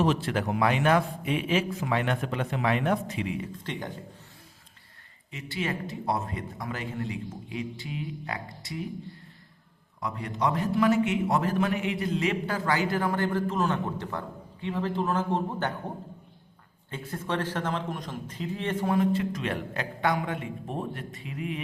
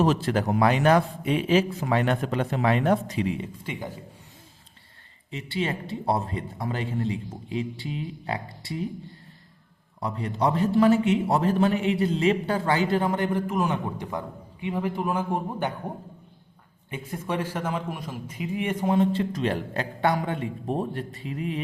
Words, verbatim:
হচ্ছে দেখো মাইনাস এ এক্স মাইনাসে প্লাসে মাইনাস থ্রি এক্স। ঠিক আছে, এটি একটি অভেদ, আমরা এখানে লিখব এটি একটি অভেদ। অভেদ মানে কি? অভেদ মানে এই যে লেফট আর রাইটের আমরা এবারে তুলনা করতে পারবো। কিভাবে তুলনা করব? দেখো এক্স স্কোয়ারের সাথে আমার কোনো সঙ্গে থ্রি এ সমান হচ্ছে টুয়েলভ, একটা আমরা লিখবো যে থ্রি